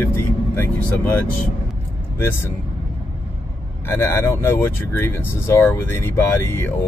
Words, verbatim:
fifty. Thank you so much. Listen, I don't know what your grievances are with anybody, or